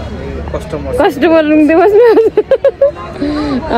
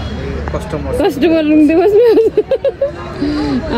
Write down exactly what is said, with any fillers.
customer customer रुँदै बस्नु